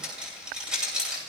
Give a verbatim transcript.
(no speech)